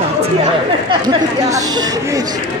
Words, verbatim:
Look at this shit.